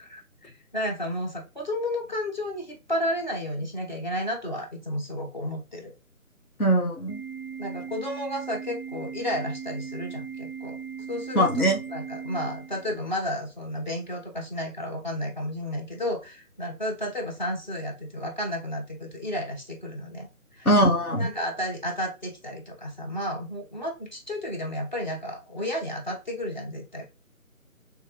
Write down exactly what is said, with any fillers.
だからさ、もうさ、子供の感情に引っ張られないようにしなきゃいけないなとはいつもすごく思ってる。うん。なんか子供がさ、結構イライラしたりするじゃん、結構。そうすると、まあね、なんかまあ、例えばまだそんな勉強とかしないからわかんないかもしれないけど、なんか例えば算数やっててわかんなくなってくるとイライラしてくるのね。うんうん、なんか当たり当たってきたりとかさ、まあ、まあ、ちっちゃい時でもやっぱりなんか親に当たってくるじゃん、絶対。